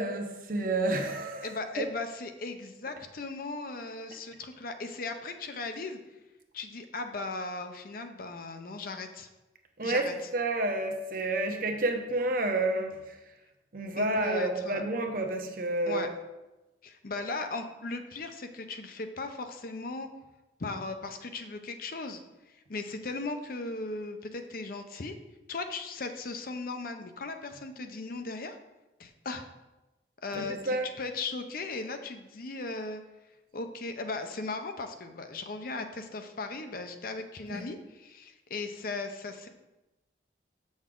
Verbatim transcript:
Euh, c'est... euh, Eh ben, eh ben, c'est exactement euh, ce truc-là. Et c'est après que tu réalises, tu dis, ah bah, au final, bah non, j'arrête. Ouais, c'est J'arrête. ça. euh, c'est euh, jusqu'à quel point euh, on On va, peut euh, on être... va loin, quoi, parce que... Ouais. Bah là, en- le pire, c'est que tu le fais pas forcément par, euh, parce que tu veux quelque chose. Mais c'est tellement que peut-être tu es gentil. Toi, tu- ça te semble normal. Mais quand la personne te dit non derrière, ah, Ouais, euh, c'est t'es- ça. tu peux être choqué. Et là, tu te dis, euh, ok. Eh ben, c'est marrant parce que bah, je reviens à Test of Paris. Bah, j'étais avec une amie. Et ça, ça s'est